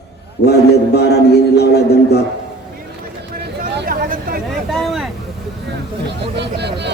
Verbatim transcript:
वाजल्यात बारा येणे लावलाय दणका.